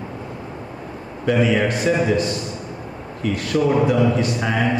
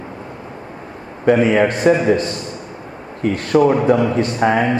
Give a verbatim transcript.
When he had said this, he showed them his hands